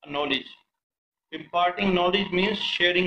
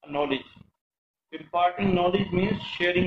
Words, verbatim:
knowledge. Imparting knowledge means sharing